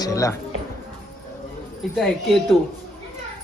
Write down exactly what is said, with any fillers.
sila. Ito ay K two.